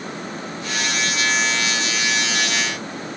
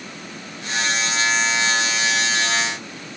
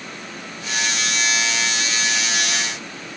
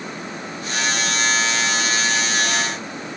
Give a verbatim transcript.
(no speech)